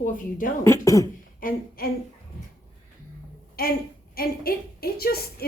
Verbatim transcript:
or if you don't. and and and and it it just